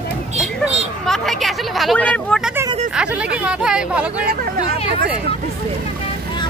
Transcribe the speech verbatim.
মাথায় কি আসলে ভালো করে বোটা দেখে আসলে কি মাথায় ভালো করে ঢুকতেছে?